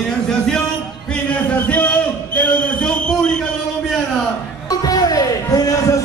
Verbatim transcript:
Financiación, financiación de la educación pública colombiana. Financiación.